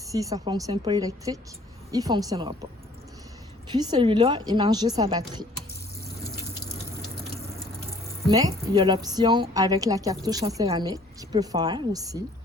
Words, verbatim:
Si ça ne fonctionne pas électrique, il ne fonctionnera pas. Puis celui-là, il marche juste à batterie. Mais il y a l'option avec la cartouche en céramique qui peut faire aussi.